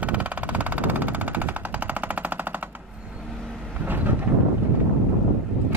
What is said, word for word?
(no speech)